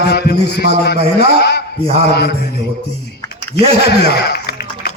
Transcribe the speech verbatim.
Police वाली महिला बिहार में नहीं होती। ये है बिहार।